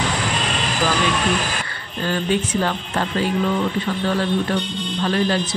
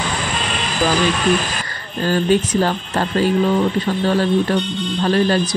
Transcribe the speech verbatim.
তো আমি একটু দেখছিলাম। তারপরে এগুলো একটু সন্ধ্যাবেলা ভিউটা ভালোই লাগছে।